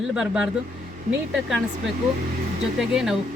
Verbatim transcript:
ಇಲ್ಲಿ ಬರಬಾರ್ದು, ನೀಟಾಗಿ ಕಾಣಿಸ್ಬೇಕು. ಜೊತೆಗೆ ನಾವು